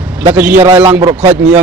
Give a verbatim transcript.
đặc biệt là lang bọc khơi nhiều